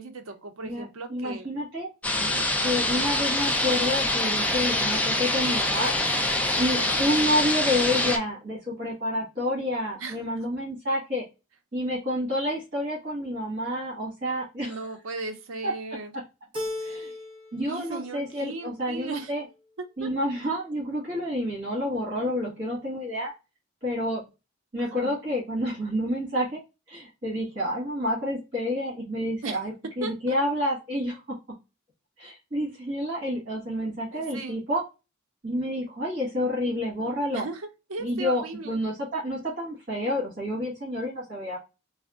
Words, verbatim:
Si te tocó, por Ya, ejemplo, que imagínate que una vez me acuerdo que que me topé con mi papá y un novio de ella, de su preparatoria, me mandó un mensaje y me contó la historia con mi mamá. O sea, no puede ser. yo ¿Ese no señor sé si él, qué o o sea, yo qué? no sé, mi mamá, yo creo que lo eliminó, lo borró, lo bloqueó, no tengo idea, pero me Ajá. acuerdo que cuando mandó un mensaje, le dije, ay, mamá, despegue, y me dice, ay, ¿qué, ¿de qué hablas? Y yo, le enseñé la- el, o sea, el mensaje del Sí, tipo y me dijo, ay, es horrible, bórralo. Y ese yo, pues horrible. no está tan, no está tan feo, o sea, yo vi el señor y no se veía